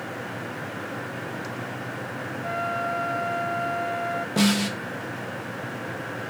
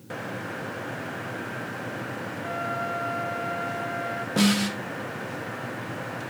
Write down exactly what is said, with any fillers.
(no speech)